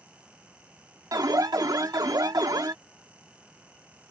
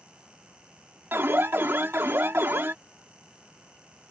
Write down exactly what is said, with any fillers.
(no speech)